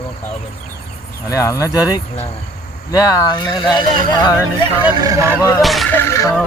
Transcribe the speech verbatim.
અરે હાલને જરીક લે હાલને લે